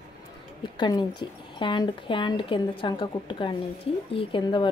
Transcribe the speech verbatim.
ఇక్కడి నుంచి hand hand కింద చంక కుట్టు కాడి నుంచి ఈ కింద